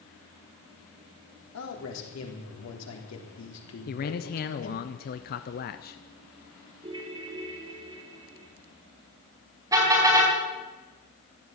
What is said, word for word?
I'll arrest him for once I get these two. He ran his hand along until he caught the latch.